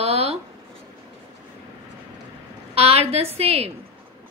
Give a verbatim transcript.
are the same.